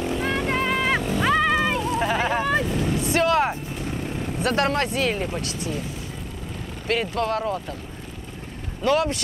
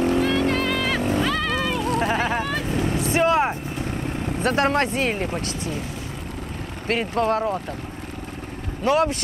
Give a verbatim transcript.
Все, затормозили почти перед поворотом. Ну, в общем...